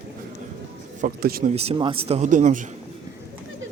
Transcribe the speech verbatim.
Фактично вісімнадцята година вже.